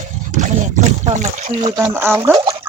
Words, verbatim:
Hani toplanıp kuyudan aldım.